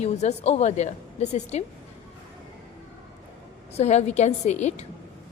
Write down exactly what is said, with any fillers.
users over there, the system. So here we can say it.